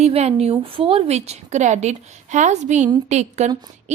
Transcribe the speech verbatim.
revenue for which credit has been taken